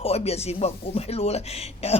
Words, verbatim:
โอ้ยเบียดสิงบอกกูไม่รู้เลย